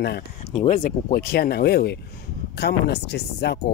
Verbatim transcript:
na niweze kukuwekea na wewe kama una stress zako